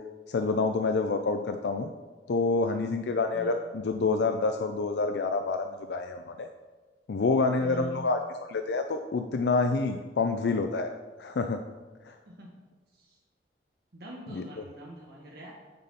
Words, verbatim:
सच बताऊं तो मैं जब वर्कआउट करता हूँ तो हनी सिंह के गाने अगर हम्म। जो दो हज़ार दस और दो हज़ार ग्यारह बारह में जो गाए हैं उन्होंने, वो गाने अगर हम लोग हम्म। आज भी सुन लेते हैं तो उतना ही पंप फील होता है। दम तो ये था, तो है। दम था भाई, रैप